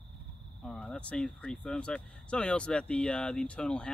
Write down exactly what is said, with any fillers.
All right, that seems pretty firm. So something else about the uh, the internal housing.